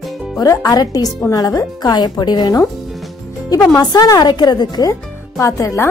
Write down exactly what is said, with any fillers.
ஒரு அரை டீஸ்பூன் அளவு காயப்பொடி வேணும். இப்ப மசாலா அரைக்கிறதுக்கு பாத்துடலாம்.